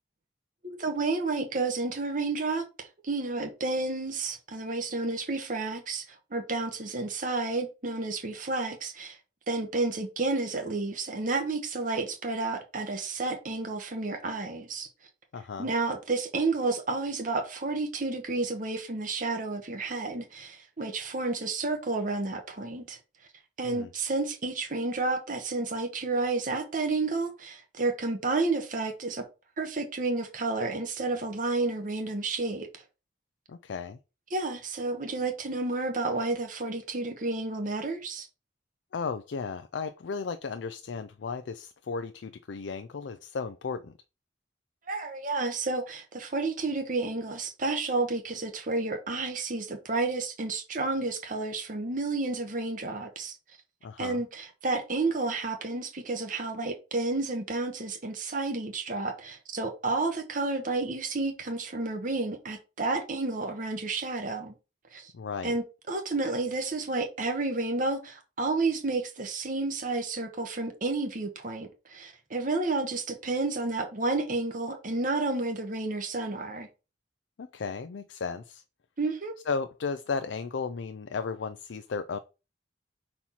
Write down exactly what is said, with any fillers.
The way light goes into a raindrop, you know, it bends, otherwise known as refracts, or bounces inside, known as reflects, then bends again as it leaves, and that makes the light spread out at a set angle from your eyes. Uh-huh. Now, this angle is always about forty-two degrees away from the shadow of your head, which forms a circle around that point. And Mm. since each raindrop that sends light to your eye is at that angle, their combined effect is a perfect ring of color instead of a line or random shape. Okay. Yeah, so would you like to know more about why the forty-two degree angle matters? Oh, yeah. I'd really like to understand why this forty-two degree angle is so important. Sure, yeah. So the forty-two degree angle is special because it's where your eye sees the brightest and strongest colors from millions of raindrops. Uh-huh. And that angle happens because of how light bends and bounces inside each drop. So all the colored light you see comes from a ring at that angle around your shadow. Right. And ultimately, this is why every rainbow always makes the same size circle from any viewpoint. It really all just depends on that one angle and not on where the rain or sun are. Okay, makes sense. hmm So, does that angle mean everyone sees their own?